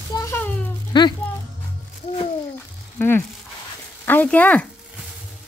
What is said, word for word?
हम्म आ गया।